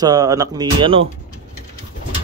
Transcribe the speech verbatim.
sa anak ni ano